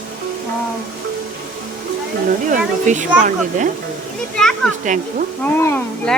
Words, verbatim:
ನೋಡಿ ಒಂದು fish pond ಇದೆ, ಫಿಶ್ ಟ್ಯಾಂಕು.